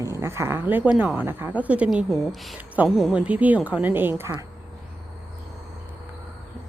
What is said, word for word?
นะคะเรียกว่าหน่อนะคะก็คือจะมีหูสองหูเหมือนพี่ๆของเขานั่นเองค่ะ